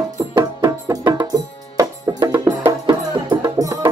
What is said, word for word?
(no speech)